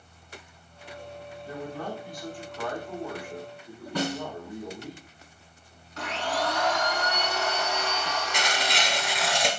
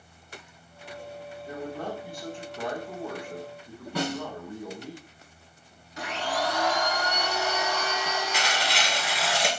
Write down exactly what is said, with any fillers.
There would not be such a cry for worship if it was not a real need.